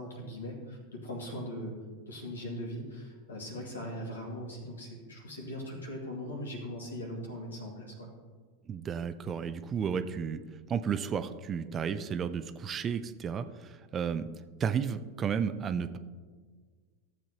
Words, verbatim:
entre guillemets, de prendre soin de, de son hygiène de vie. Euh, c'est vrai que ça arrive rarement aussi, donc c'est, je trouve que c'est bien structuré pour le moment, mais j'ai commencé il y a longtemps à mettre ça en place, quoi. D'accord et du coup, ouais, ouais, tu par exemple, le soir, tu tu arrives, c'est l'heure de se coucher et cetera. Hem, tu arrives quand même à ne